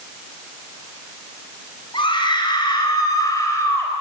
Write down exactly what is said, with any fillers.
(no speech)